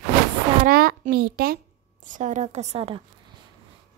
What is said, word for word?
सारा मीट है, सारा का सारा।